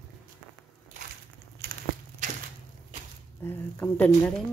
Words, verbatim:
công trình đã đến